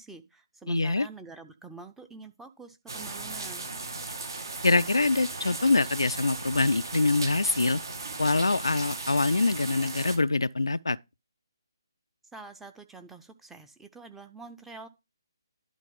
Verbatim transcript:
sih, sementara Iya. negara berkembang tuh ingin fokus ke pembangunan. Kira-kira ada contoh nggak kerjasama perubahan iklim yang berhasil, walau al- awalnya negara-negara berbeda pendapat? Salah satu contoh sukses itu adalah Montreal